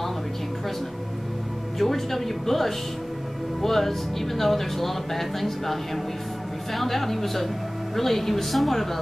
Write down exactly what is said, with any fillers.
Obama became president. George W. Bush was, even though there's a lot of bad things about him, we we found out he was a really he was somewhat of a